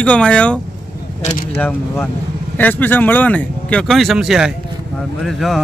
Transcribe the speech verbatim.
कम आया हो? एसपी साहब મળવાને. એસપી સાહેબ મળવાને કે કઈ સમસ્યા है?